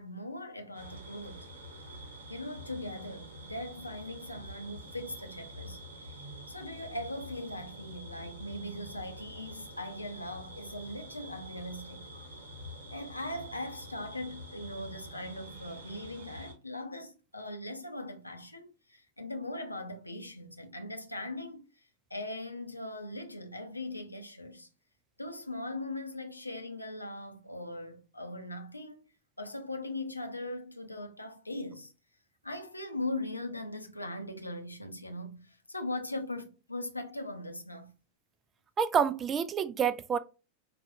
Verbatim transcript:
more about the goals, you know, together than finding someone who fits the checklist. So, do you ever feel that feeling like maybe society's ideal love is a little unrealistic? And I've I've started, you know, this kind of uh, believing that love is uh, less about the passion and the more about the patience and understanding and uh, little everyday gestures. Those small moments like sharing a laugh or over nothing or supporting each other through the tough days. I feel more real than these grand declarations, you know. So, what's your per- perspective on this now? I completely get what